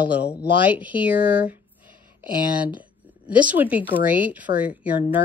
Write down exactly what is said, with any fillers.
a little light here. And this would be great for your nurse.